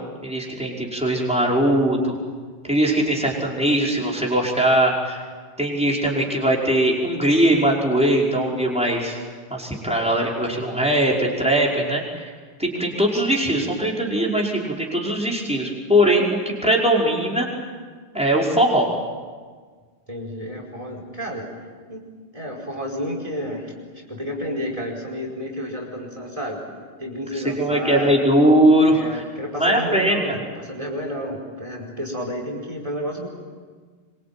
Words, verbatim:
Tem dias que tem tipo Sorriso Maroto, tem dias que tem sertanejo, se você gostar. Tem dias também que vai ter Hungria e Matuê, então um dia mais assim pra galera que gosta de um rap, trap, né? Tem, tem todos os estilos, são trinta dias, mas tipo, tem todos os estilos. Porém, o que predomina é o forró. Entendi, é o forró. Cara, é o forrozinho que tipo, tem que aprender, cara, que sou meio, meio enferrujado pra dançar, sabe? Tem brinco sei como é que é, meio duro. É, quero passar mas aprende, cara. Não passa vergonha não. O pessoal daí tem que ir pra um negócio